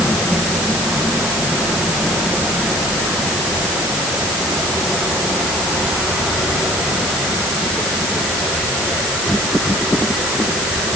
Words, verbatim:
(no speech)